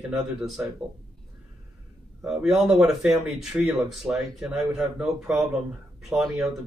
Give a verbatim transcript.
another disciple. Uh, we all know what a family tree looks like, and I would have no problem plotting out the